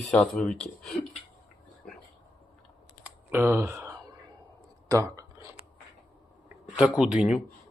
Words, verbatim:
п'ятдесят великі. Е, так. Таку диню